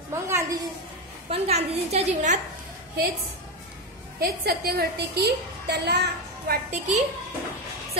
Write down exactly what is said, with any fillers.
मग गांधीजी पण गांधीजींच्या जीवनात हेच हेच सत्य घडते की त्याला वाटते की